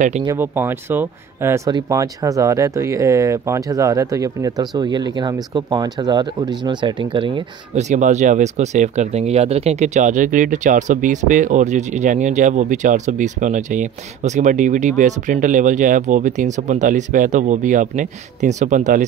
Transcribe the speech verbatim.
Setting है वो पाँच सौ सॉरी पाँच हज़ार है, तो ये पाँच हज़ार है तो ये पचहत्तर सौ हुई है, लेकिन हम इसको पाँच हज़ार ओरिजिनल सेटिंग करेंगे। उसके बाद जो है इसको सेव कर देंगे। याद रखें कि चार्जर ग्रिड चार सौ बीस पे और जो जेन्युइन जो है वो भी चार सौ बीस पे होना चाहिए। उसके बाद डीवीडी बेस प्रिंट लेवल जो है वो भी तीन सौ पैंतालीस पे है, तो वो भी आपने तीन सौ पैंतालीस